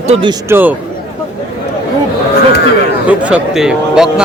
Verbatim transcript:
তো দুষ্ট, খুব শক্তি, বকনা